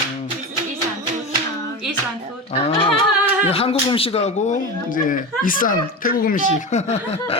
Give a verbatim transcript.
어. 일산 푸드. 일산 푸드. 아, 한국 음식하고 이제 이산 태국 음식.